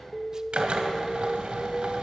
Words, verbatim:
(no speech)